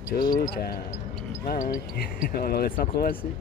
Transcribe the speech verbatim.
Ciao, ciao. Vai, on le sent trop assez.